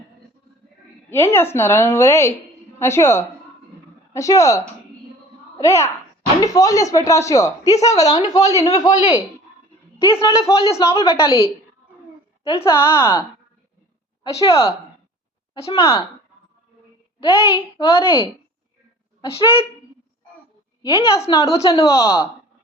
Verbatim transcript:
ఏం చేస్తున్నారా నువ్వు? రే అశో అశో రే అన్ని ఫోల్డ్ చేసి పెట్టరా అశో. తీసావు కదా అన్ని ఫోల్డ్ చేయి, నువ్వే ఫోల్డ్ చేయి. తీసిన వాళ్ళే ఫోల్డ్ చేసి లోపల పెట్టాలి తెలుసా అశో. అశమా రే ఓ రే అశ్రిత్ ఏం చేస్తున్నావు? కూర్చొని నువ్వు